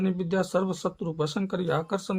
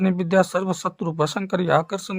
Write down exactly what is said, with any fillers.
विद्या सर्व शत्रु भसन करी आकर्षण